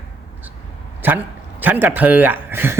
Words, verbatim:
ฉันฉันกับเธออ่ะ